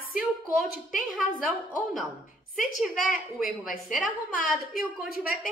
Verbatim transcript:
se o coach tem razão ou não. Se tiver, o erro vai ser arrumado e o coach vai perder.